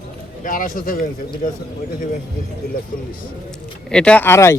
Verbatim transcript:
এটা আড়াইশো সেভেন দুইটা ওইটা সেভেন দুই লাখ চল্লিশ এটা আড়াই